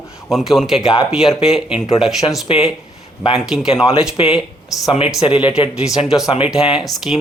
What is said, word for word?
उनके उनके gap year पे, इंट्रोडक्शंस पे, बैंकिंग के नॉलेज पे, समिट से रिलेटेड रिसेंट जो समिट हैं, स्कीम